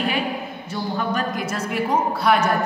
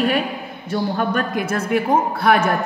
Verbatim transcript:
है जो मोहब्बत के जज्बे को खा जाती है।